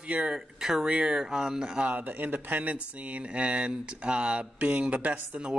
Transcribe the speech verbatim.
your career on uh, the independent scene and uh, being the best in the world.